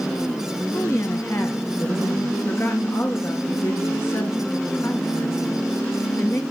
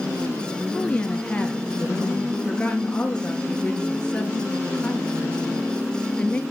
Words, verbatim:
Oh yeah, I have. Forgotten all about the original subject of the podcast. And then